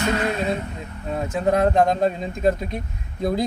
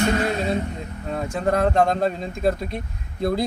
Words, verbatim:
विनंती चंद्रहार दादांना विनंती करतो की एवढी